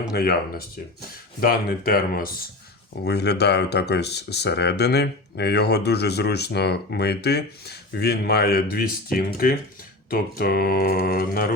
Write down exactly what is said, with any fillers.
наявності. Даний термос виглядає так ось зсередини. Його дуже зручно мити. Він має дві стінки. Тобто на